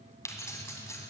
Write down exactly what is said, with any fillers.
(no speech)